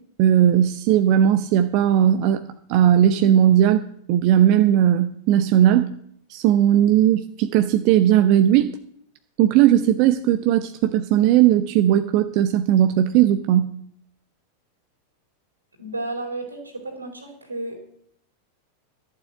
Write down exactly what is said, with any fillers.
Heu, si vraiment s'il y a pas à à l'échelle mondiale ou bien même, heu, nationale, son efficacité est bien réduite. Donc là, je sais pas, est-ce que toi, à titre personnel, tu boycottes certaines entreprises ou pas? Bah, la vérité, je vais pas te mentir que